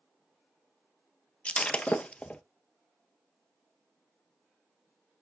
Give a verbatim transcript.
(no speech)